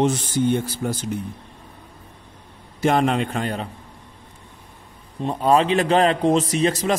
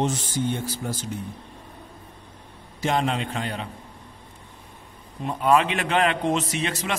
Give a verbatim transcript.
सी x plus D. ध्यान ना वेखना यार, हूँ आ की लगा है कोस सी एक्स प्लस